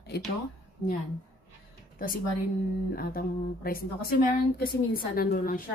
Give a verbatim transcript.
ito, yan. Tapos iba rin atang price nito. Kasi meron kasi minsan nandun lang siya.